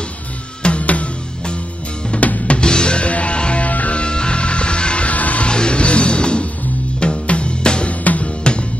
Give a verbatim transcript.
(no speech)